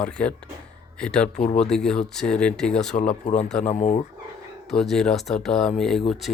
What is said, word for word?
Market. এটার পূর্ব দিকে হচ্ছে রেন্টিগাছওয়ালা পুরান থানা মোড়। তো যে রাস্তাটা আমি এগোচ্ছি